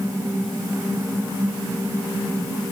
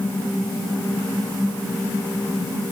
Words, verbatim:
(no speech)